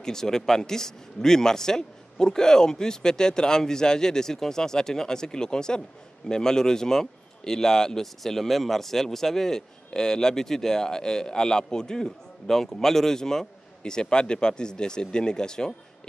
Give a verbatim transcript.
Qu'ils se repentissent, lui, Marcel, pour qu'on puisse peut-être envisager des circonstances atténuantes en ce qui le concerne. Mais malheureusement, c'est le même Marcel. Vous savez, euh, l'habitude est à, à la peau dure. Donc malheureusement, il ne s'est pas départi de ces dénégations.